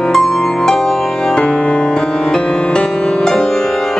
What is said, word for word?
(no speech)